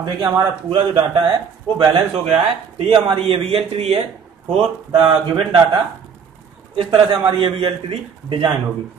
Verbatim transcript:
देखिए हमारा पूरा जो डाटा है वो बैलेंस हो गया है। तो ये हमारी ये वी एल ट्री है फॉर द गिवन डाटा। इस तरह से हमारी ये वी एल ट्री डिजाइन होगी।